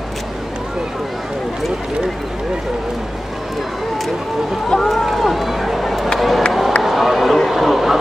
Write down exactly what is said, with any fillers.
아.